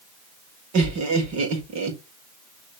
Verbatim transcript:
(no speech)